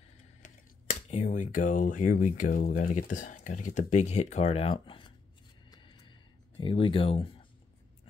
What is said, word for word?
Here we go. Here we go. Gotta get the gotta get the big hit card out. Here we go.